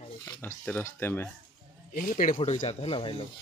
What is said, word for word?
रास्ते रास्ते में यही पेड़ फोटो खिंचाते हैं ना भाई लोग।